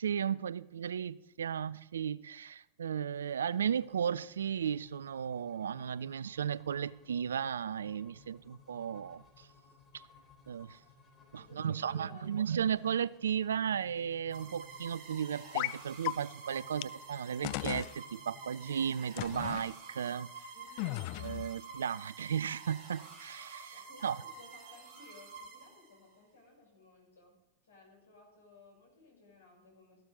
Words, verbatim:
Sì, un po' di pigrizia, sì. Eh, almeno i corsi sono- hanno una dimensione collettiva e mi sento un po', eh, no, non lo so, hanno una dimensione collettiva e un pochino più divertente, per cui io faccio quelle cose che fanno le vecchiette, tipo acquagym, hydrobike, eh, Pilates. No, Pilates l'ho fatta anch'io, il Pilates l'ho fatto anch'io, a me piace molto, cioè l'ho trovato molto rigenerante come